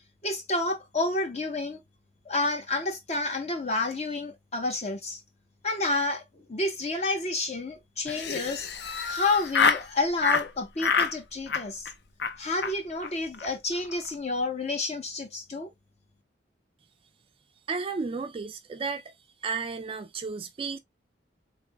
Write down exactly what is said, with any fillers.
We stop overgiving and understand undervaluing ourselves. And uh, this realization changes how we allow a people to treat us. Have you noticed uh, changes in your relationships too? I have noticed that I now choose peace